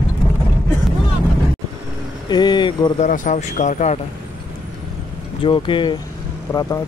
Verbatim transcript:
ਇਹ ਗੁਰਦੁਆਰਾ ਸਾਹਿਬ ਸ਼ਿਕਾਰ ਘਾਟ ਜੋ ਕਿ ਪੁਰਾਤਨ